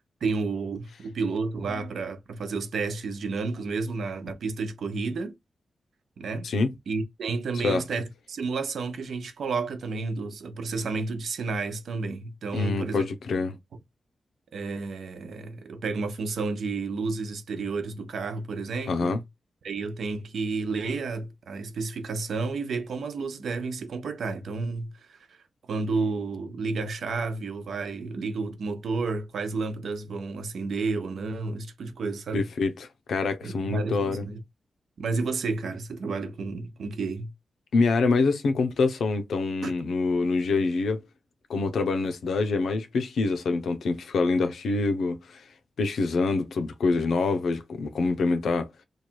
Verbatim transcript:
Tem o, o piloto lá para fazer os testes dinâmicos mesmo na, na pista de corrida, né? Sim, E tem também os certo. testes de simulação que a gente coloca também, dos processamento de sinais também. Então, Hum, por exemplo, pode crer. é, eu pego uma função de luzes exteriores do carro, por exemplo, Aham. aí eu tenho que ler a, a especificação e ver como as luzes devem se comportar. Então, quando liga a chave ou vai, liga o motor, quais lâmpadas vão acender ou não, esse tipo de coisa, sabe? Perfeito. Caraca, isso é Tem muito da várias hora. funções. Mas e você, cara? Você trabalha com, com o quê? Minha área é mais assim computação, então no, no dia a dia, como eu trabalho na cidade, é mais pesquisa, sabe? Então eu tenho que ficar lendo artigo, pesquisando sobre coisas novas, como como implementar.